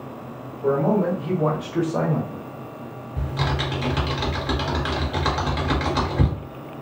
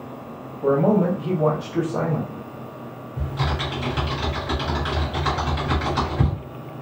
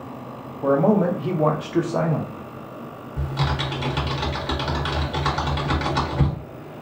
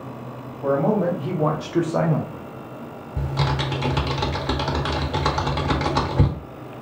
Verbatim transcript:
For a moment, he watched her silently.